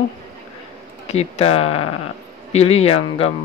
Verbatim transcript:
kita pilih yang gambar